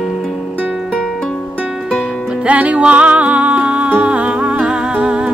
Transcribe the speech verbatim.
with anyone.